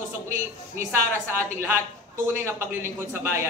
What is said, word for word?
Usok ni Sara sa ating lahat, tunay na paglilingkod sa bayan.